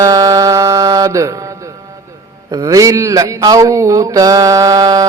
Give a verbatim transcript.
ذي الأوتاد